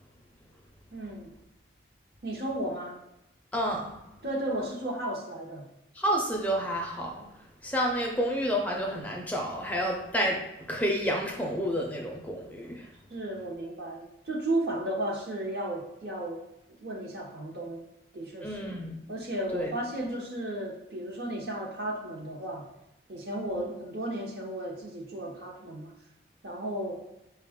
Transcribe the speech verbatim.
嗯，你说我吗？嗯对对，我是做 house 来的。，house 就还好，像那个公寓的话就很难找，还要带可以养宠物的那种公寓。是我明白。就租房的话是要要问一下房东，的确是。嗯，而且我发对，现就是，比如说你像 apartment 的话，以前我很多年前我也自己住 apartment 嘛，然后